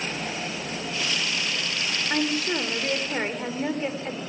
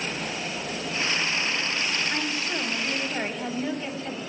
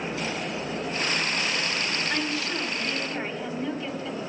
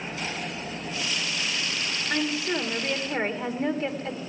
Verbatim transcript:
I'm sure Mariah Carey has no gift as